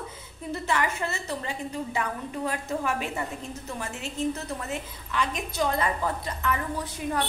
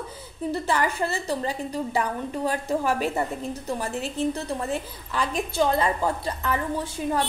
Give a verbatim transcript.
কিন্তু তার সাথে তোমরা কিন্তু ডাউন টু আর্থ হবে, তাতে কিন্তু তোমাদের কিন্তু তোমাদের আগে চলার পথটা আরও মসৃণ হবে।